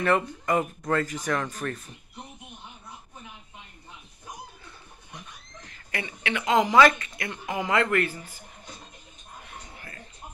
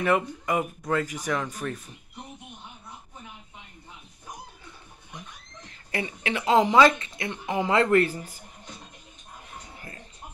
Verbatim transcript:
Nope, Outrageous are unfaithful. And and all my and all my reasons.